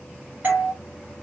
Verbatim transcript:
(no speech)